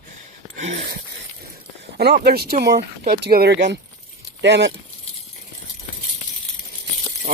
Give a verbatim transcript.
Oh no, there's two more tied together again. Damn it.